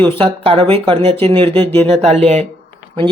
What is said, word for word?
दिवसात कारवाई करण्याचे निर्देश देण्यात आले आहे. म्हणजे